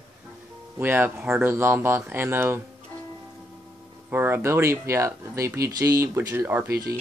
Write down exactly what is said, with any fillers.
We have harder long box ammo. For ability, we have the P G, which is R P G.